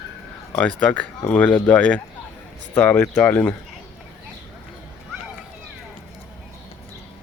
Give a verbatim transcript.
Ось так виглядає старий Таллін.